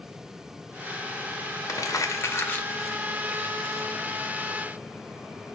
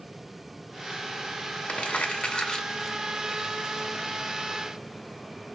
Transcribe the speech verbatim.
(no speech)